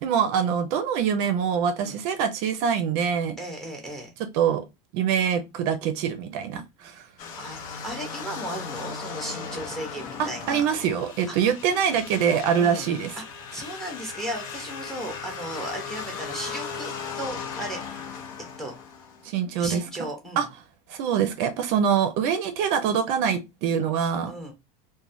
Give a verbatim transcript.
でも、あの、どの夢も私背が小さいんで、ええ、ええ、ええ。ちょっと夢砕け散るみたいな。あ、あれ、今もあるのその身長制限みたあ、ありいな。ますよ。えっと、言ってないだけであるらしいです。あ、そうなんですか。いや、私もそう、あの、諦めたら視力と、あれ、えっと、身長ですか？身長、うん、あ、そうですか。やっぱその上に手が届かないっていうのがうん。